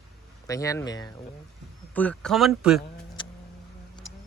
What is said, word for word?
ไปเฮียนแม่ปึกเขามันปึก